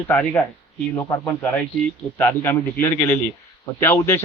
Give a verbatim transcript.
तारीख आहे ती लोकार्पण करायची एक तारीख आम्ही डिक्लेअर केलेली आहे. त्या उद्देश